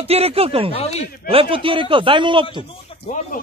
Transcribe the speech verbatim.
Portiere călcă, le portiere călcă, dai-mi loptul.